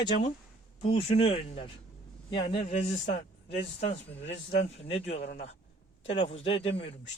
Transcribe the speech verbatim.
camın buğusunu önler. Yani rezistan, rezistans mı, rezistans mı ne diyorlar ona? Telaffuz da edemiyorum işte.